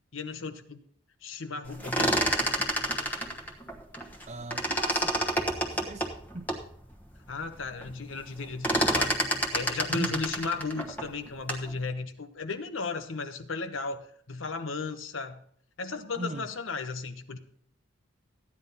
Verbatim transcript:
Ia no show, tipo, chimarrão. Ah, ah tá, eu não tinha, eu não tinha entendido. É, já foi no show do Chimarruts também, que é uma banda de reggae, tipo, é bem menor, assim, mas é super legal. Do Fala Mansa. Essas bandas Uhum. nacionais, assim, tipo, de-